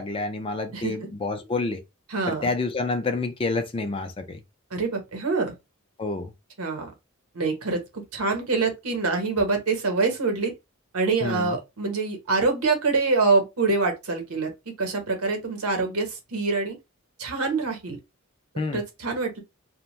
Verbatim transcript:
लागल्या आणि मला ते बॉस बोलले. तर त्या हां. दिवसानंतर मी केलंच नाही मग असं काही. अरे बापरे! हां. हो. अच्छा. नाही खरंच खूप छान केलत, की नाही बाबा ते सवय सोडलीत आणि अ, हं. म्हणजे आरोग्याकडे अ, पुढे वाटचाल केलात, की कशाप्रकारे तुमचं आरोग्य स्थिर आणि छान राहील. हं. खरंच छान वाटलं.